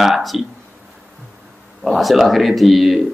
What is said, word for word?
ngaji. Walhasil akhirnya di